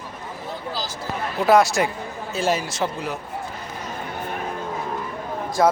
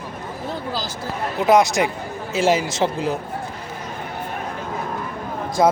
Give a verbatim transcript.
ওটা আসছে এই লাইন সবগুলো